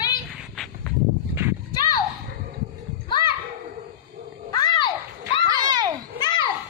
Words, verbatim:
Chào một hai ba